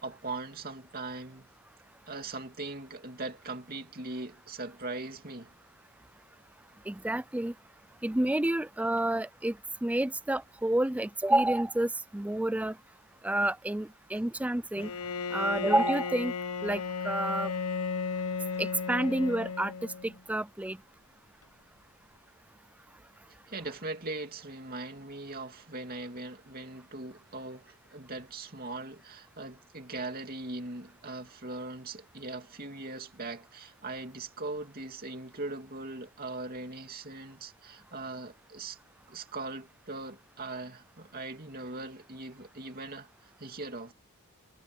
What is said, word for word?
upon some time, uh, something that completely surprised me. Exactly. It made your uh, it's made the whole experiences more uh, uh, en- enchanting. Uh, don't you think? Like uh, expanding your artistic uh, plate. Yeah, definitely. It's remind me of when I went, went to uh, that small uh, gallery in uh, Florence yeah, a few years back. I discovered this incredible uh, Renaissance uh, s- sculptor uh, I'd never ev- even uh, heard of.